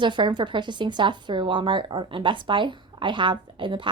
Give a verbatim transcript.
a firm for purchasing stuff through Walmart or and Best Buy. I have in the past.